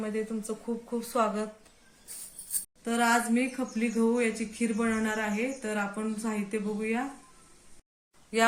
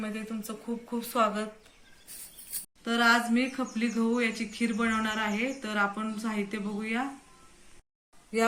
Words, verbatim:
मध्ये तुमचं खूप खूप स्वागत। तर आज मी खपली गहू याची खीर बनवणार आहे। तर आपण साहित्य बघूया। या